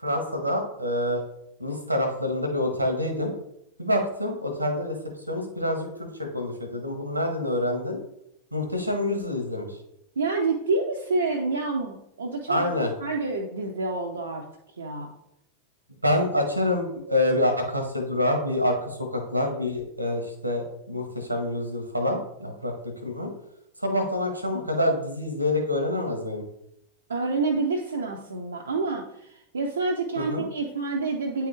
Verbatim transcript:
Fransa'da e, Nice taraflarında bir oteldeydim. Bir baktım otelde resepsiyonist birazcık Türkçe konuşuyor. Dedim bunu nereden öğrendin? Muhteşem Yüzyıl izlemiş. Ya ciddi misin? Ya o da çok Aynen. güzel bir dizi oldu artık ya. Ben açarım e, bir Akasya Durağı, bir Arka Sokaklar, bir e, işte Muhteşem Yüzyıl falan, Yaprak Dökümü. Sabahtan akşama kadar dizi izleyerek öğrenemez miyim? Öğrenebilirsin aslında ama ya sadece kendini ifade edebilirsin.